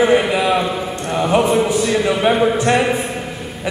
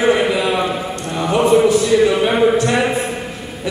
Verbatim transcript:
And uh, uh, hopefully we'll see you November tenth.